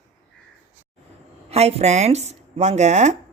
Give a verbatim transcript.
hi friends, வாங்க